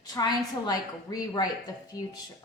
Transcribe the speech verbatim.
trying to like rewrite the future.